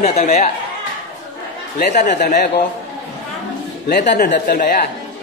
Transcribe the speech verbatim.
là tầng đấy ạ? Lễ tân là tầng đấy à cô? Lễ tân là tầng đấy à?